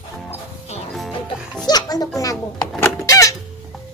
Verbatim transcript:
Ayan, untuk siap untuk menabung.